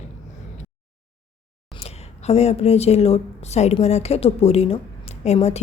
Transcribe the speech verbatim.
હવે આપણે જે લોટ સાઈડમાં રાખ્યો હતો પૂરીનો, એમાંથી